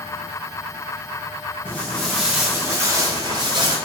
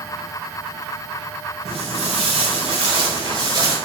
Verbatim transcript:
(no speech)